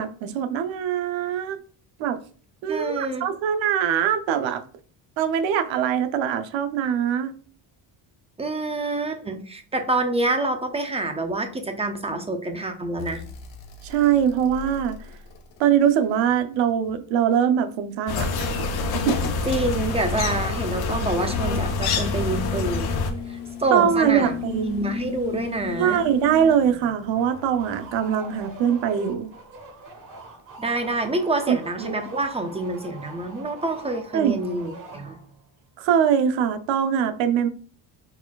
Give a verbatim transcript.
แต่โสดน่ารักแบบอือืมชอบมเพื่อนนะแต่แบบเราไม่ได้อยากอะไรนะแต่เราแอบชอบนะอืมแต่ตอนเนี้ยเราต้องไปหาแบบว่ากิจกรรมสาวโสดกันทำแล้วนะใช่เพราะว่าตอนนี้รู้สึกว่าเราเราเริ่มแบบฟุ้งซ่านอะจริงเดี๋ยวจะเห็นน้องต้องบอกว่าชวนจะจะชวนไปยิงปืนส่งต้องอะอยากไปสนามยิงมาให้ดูด้วยนะใช่ได้เลยค่ะเพราะว่าตองอะกำลังหาเพื่อนไปอยู่ได้ได้ไม่กลัวเสียงดังใช่ไหมเพราะว่าของจริงมันเสียงดังมากน้องต้องเคยเคใช่ยเรียนยิงอยู่แล้วเคยค่ะตองอะเป็นเมม